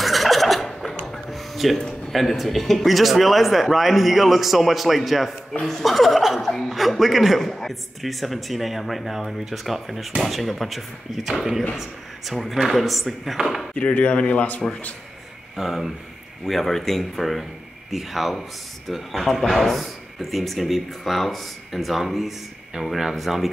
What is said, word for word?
Kid, hand it to me. We just realized that Ryan Higa looks so much like Jeff. Look at him. It's three seventeen a m right now and we just got finished watching a bunch of YouTube videos. So we're gonna go to sleep now. Peter, do you have any last words? Um, we have our theme for the house, the haunted house. The theme's gonna be clowns and zombies, and we're gonna have zombie